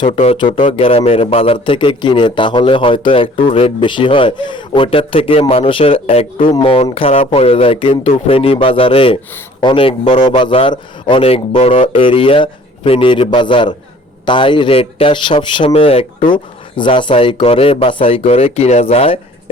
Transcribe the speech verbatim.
ছোট ছোট গ্রামের বাজার থেকে কিনে তাহলে হয়তো একটু রেট বেশি হয়, ওইটার থেকে মানুষের একটু মন খারাপ হয়ে যায়। কিন্তু ফেনী বাজারে অনেক বড় বাজার, অনেক বড় এরিয়া ফেনীর বাজার, তাই রেটটা সবসময় একটু যাচাই করে বাছাই করে কিনা যায়।